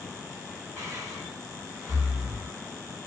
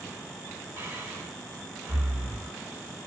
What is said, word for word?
(no speech)